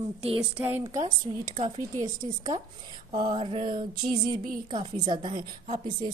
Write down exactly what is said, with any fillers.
Test है इनका, sweet काफ़ी टेस्ट इसका और चीज़ी भी काफ़ी ज़्यादा है। आप इसे